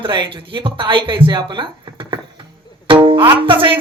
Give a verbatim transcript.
राहायची होती. हे फक्त ऐकायचंय आपण. आत्ताच एक